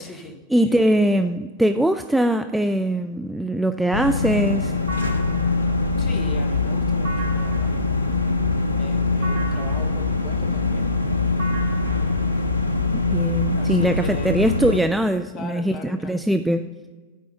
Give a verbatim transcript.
¿Y te, te gusta eh, lo que haces? Sí, a mí me gusta mucho, la verdad. Es, es un trabajo por mi cuenta también. Bien. Sí, Así la que, cafetería es tuya, ¿no? Es- Me claro, dijiste claro, al claro. principio.